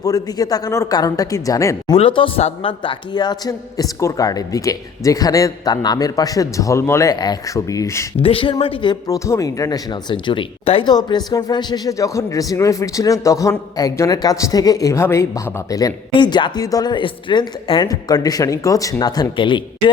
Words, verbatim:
উপরের দিকে তাকানোর কারণটা কি জানেন? মূলত সাদমান তাকিয়ে আছেন স্কোর কার্ডের দিকে, যেখানে তার নামের পাশে ঝলমলে একশো বিশ, দেশের মাটিতে প্রথম ইন্টারন্যাশনাল সেঞ্চুরি। তাই তো প্রেস কনফারেন্স শেষে যখন ড্রেসিং রুমে ফিরছিলেন তখন একজনের কাছ থেকে এভাবেই ভাবা পেলেন এই জাতীয় দলের strength and conditioning coach Nathan Kelly.